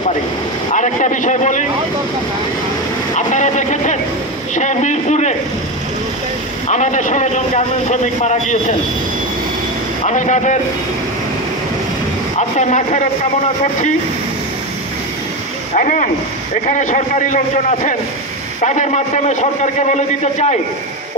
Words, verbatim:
আর একটা বিষয় বলি, আপনারা দেখেছেন সে মিরপুরে আমাদের ষোলো জন গার্মেন্টস শ্রমিক মারা গিয়েছেন। আমি তাদের আত্মার মাগফিরাত কামনা করছি এবং এখানে সরকারি লোকজন আছেন, তাদের মাধ্যমে সরকারকে বলে দিতে চাই